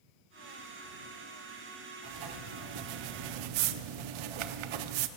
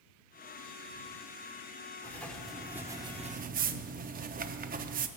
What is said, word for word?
(no speech)